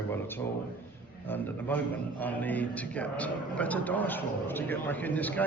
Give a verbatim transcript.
well at all, and at the moment I need to get better dice rolls to get back in this game.